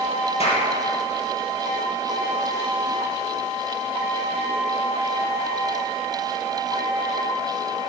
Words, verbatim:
(no speech)